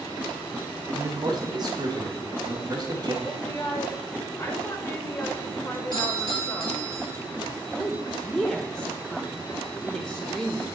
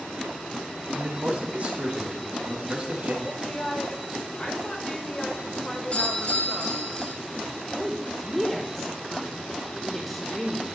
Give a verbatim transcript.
And what is your baby? What person is it? Maybe I, I thought maybe I could find it out myself. Oh, yes. Um, an extremely